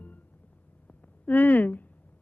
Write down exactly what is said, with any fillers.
ம்